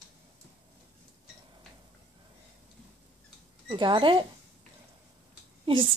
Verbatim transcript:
Got it? You